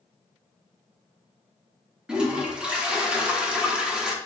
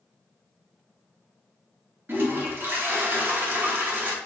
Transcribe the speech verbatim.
(no speech)